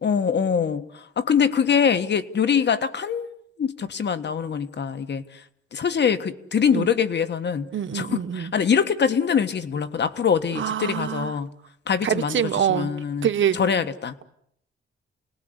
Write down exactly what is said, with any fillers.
어, 어. 아, 근데 그게, 이게 요리가 딱 한 접시만 나오는 거니까, 이게, 사실 그 들인 음, 노력에 비해서는, 음, 저, 음, 음, 아, 음. 나 이렇게까지 힘든 음식인지 몰랐거든. 앞으로 어디 집들이 아, 가서 갈비찜 갈비찜, 어, 만들어주시면 되게, 절해야겠다.